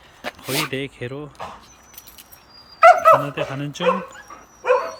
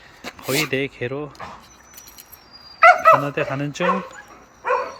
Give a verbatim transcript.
거의 내 개로 전화대 가는 중.